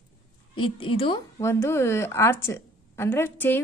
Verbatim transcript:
ಇದು ಒಂದು ಆರ್ಚ್ ಅಂದ್ರೆ ಚೈನ್